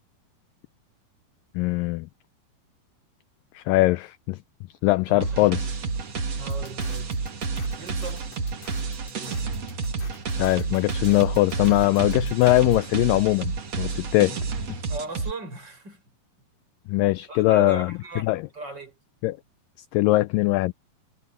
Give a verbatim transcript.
مم. مش عارف. لا مش عارف خالص. هقول طيب، انصح. مش عارف، ما جاتش في دماغي خالص. انا ما ما جاتش في دماغي اي ممثلين عموما ستات. اه اصلا. ماشي خلاص كده. انا انا كده. الدور عليك. ستيل واحد اتنين واحد.